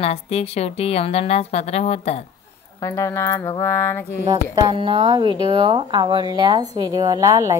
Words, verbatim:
नास्तिक शेवटी यमदंडास पात्र होतात। पंढरनाथ भगवान की जय। भक्तांनो, व्हिडिओ आवडल्यास व्हिडिओला लाईक